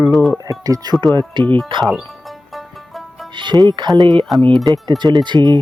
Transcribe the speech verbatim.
হলো একটি ছোট একটি খাল। সেই খালে আমি দেখতে চলেছি